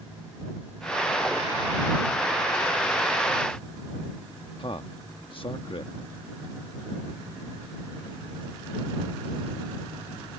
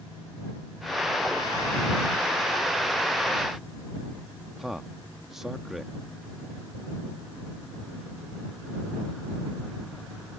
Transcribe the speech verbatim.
Ha, sacre.